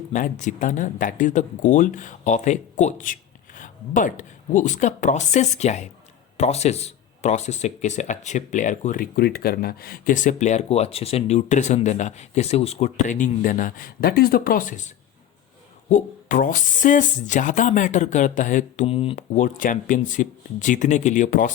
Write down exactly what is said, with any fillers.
Match जिताना, that is the goal of A coach. But वो उसका process क्या है, प्रोसेस प्रोसेस से कैसे अच्छे प्लेयर को रिक्रूट करना, कैसे प्लेयर को अच्छे से न्यूट्रिशन देना, कैसे उसको ट्रेनिंग देना, दैट इज़ द प्रोसेस। वो प्रोसेस ज़्यादा मैटर करता है तुम वो चैम्पियनशिप जीतने के लिए। प्रोसेस